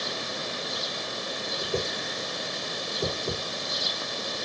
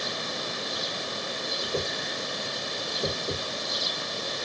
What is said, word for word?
(no speech)